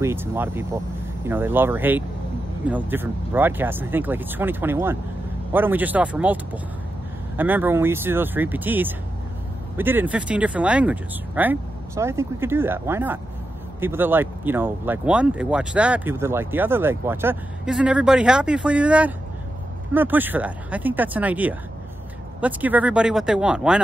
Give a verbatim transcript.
tweets, and a lot of people, you know, they love or hate, you know, different broadcasts. And I think, like, it's twenty twenty-one. Why don't we just offer multiple? I remember when we used to do those for E P Ts, we did it in fifteen different languages, right? So I think we could do that. Why not? People that like, you know, like one, they watch that. People that like the other, like watch that. Isn't everybody happy if we do that? I'm going to push for that. I think that's an idea. Let's give everybody what they want. Why not?